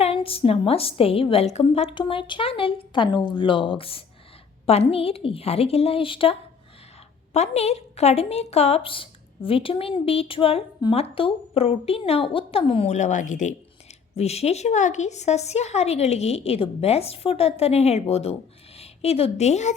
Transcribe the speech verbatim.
Friends నమస్తే, welcome back to my channel తను vlogs. Paneer ಯಾರಿಗೆಲ್ಲ ಇಷ್ಟ? ಪನ್ನೀರ್ ಕಡಿಮೆ ಕಾರ್ಬ್ಸ್, ವಿಟಮಿನ್ ಬಿ ಟ್ವೆಲ್ವ್ ಮತ್ತು ಪ್ರೋಟೀನ್ನ ಉತ್ತಮ ಮೂಲವಾಗಿದೆ. ವಿಶೇಷವಾಗಿ ಸಸ್ಯಾಹಾರಿಗಳಿಗೆ ಇದು ಬೆಸ್ಟ್ ಫುಡ್ ಅಂತಲೇ ಹೇಳ್ಬೋದು. ಇದು ದೇಹದ